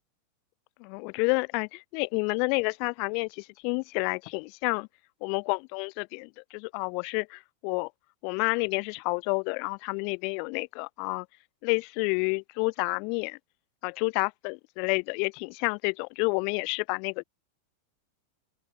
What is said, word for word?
嗯，我觉得，哎，那你们的那个沙茶面其实听起来挺像我们广东这边的，就是啊，我是我我妈那边是潮州的，然后他们那边有那个啊，类似于猪杂面啊、猪杂粉之类的，也挺像这种，就是我们也是把那个